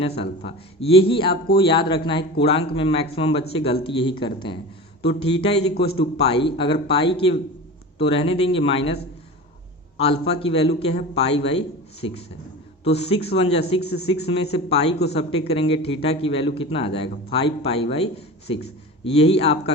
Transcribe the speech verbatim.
Minus alpha. यही आपको याद रखना है। पूर्णांक में मैक्सिमम बच्चे गलती यही करते हैं। तो थीटा इज इक्वल टू पाई, अगर पाई के तो रहने देंगे माइनस अल्फा की वैल्यू क्या है, पाई बाई सिक्स है। तो सिक्स वन जा सिक्स, सिक्स में से पाई को सब्ट्रैक्ट करेंगे, थीटा की वैल्यू कितना आ जाएगा, फाइव पाई बाई सिक्स। यही आपका